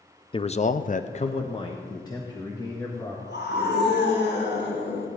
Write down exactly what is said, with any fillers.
They resolve that, come what might, the attempt to regain their property